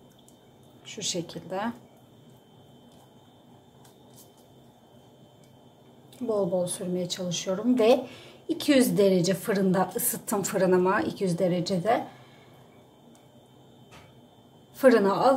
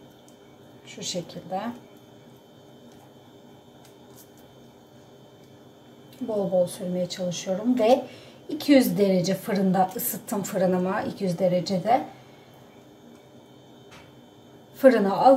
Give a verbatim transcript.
Şu şekilde. Bol bol sürmeye çalışıyorum ve iki yüz derece fırında ısıttım fırınıma. iki yüz derecede fırına al.